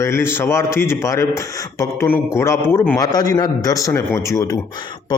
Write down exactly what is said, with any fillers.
વહેલી સવારથી જ ભારે ભક્તોનું ઘોડાપુર માતાજીના દર્શને પહોંચ્યું હતું।